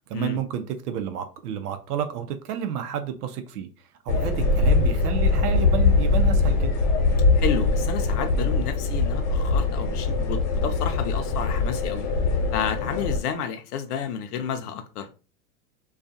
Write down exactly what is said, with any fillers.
كمان إمم. ممكن تكتب اللي معق اللي معطّلك أو تتكلم مع حد بتثق فيه، أوقات الكلام بيخلّي الحال يبان يبان أسهل كده. حلو، بس أنا ساعات بالوم نفسي إن أنا اتأخرت أو مشيت ببطء، وده بصراحة بيأثّر على حماسي أوي، فأتعامل إزاي مع الإحساس ده من غير ما أزهق أكتر؟